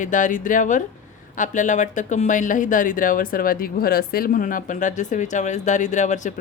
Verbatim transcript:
दारिद्र्यावर आपल्याला वाटतं कंबाईनलाही दारिद्र्यावर सर्वाधिक भर असेल, म्हणून आपण राज्यसेवेच्या वेळेस दारिद्र्यावरचे